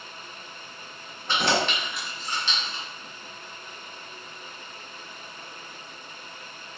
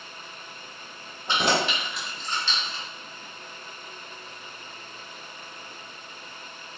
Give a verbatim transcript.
(no speech)